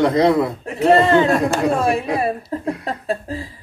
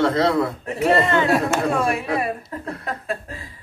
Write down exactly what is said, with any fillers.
Las garras. Claro, no puedo bailar.